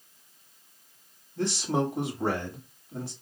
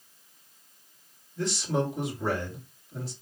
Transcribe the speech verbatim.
This smoke was red and